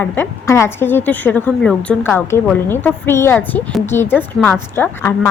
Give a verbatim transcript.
পারবে। আর আজকে যেহেতু সেরকম লোকজন কাউকে বলেনি, তো ফ্রি আছি, গিয়ে জাস্ট মাছটা আর